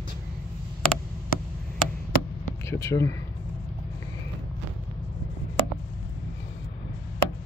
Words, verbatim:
kitchen.